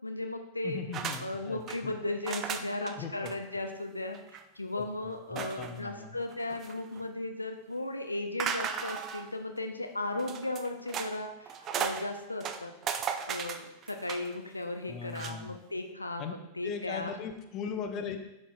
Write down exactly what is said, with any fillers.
म्हणजे मग ते अ, नोकरीबद्दलचे असू द्या, खूपच. राजकारणाचे असू द्या किंवा खूप खूप. मग हां, अ, हां, हां, हां. जास्त त्या ग्रुपमध्ये जर थोडे एजेड माणसं असतील, तर मग त्यांचे आरोग्यावरचे जरा अ, जास्त असतात. अ, सकाळी उठल्यावर हे हां, करा, हां. मग ते खा, आणि मग ते ते घ्या. काहीतरी फूल वगैरे